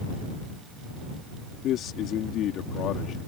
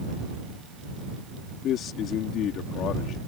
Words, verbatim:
This is indeed a prodigy.